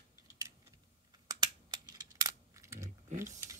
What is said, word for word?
like this.